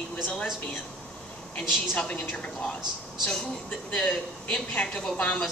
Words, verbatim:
who is a lesbian, and she's helping interpret laws. So who, the, the impact of Obama's